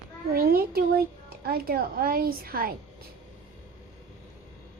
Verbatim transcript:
We need to wait at the ice height.